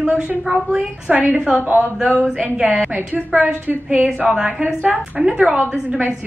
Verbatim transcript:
motion probably. So I need to fill up all of those and get my toothbrush, toothpaste, all that kind of stuff. I'm gonna throw all of this into my suitcase